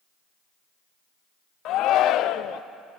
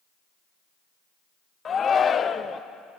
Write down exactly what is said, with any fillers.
(no speech)